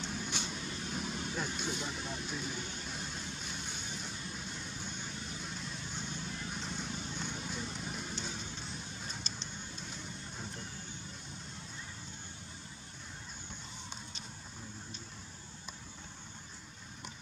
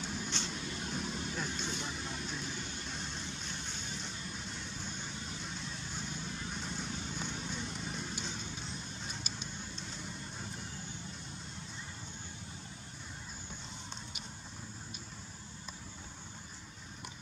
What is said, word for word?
(no speech)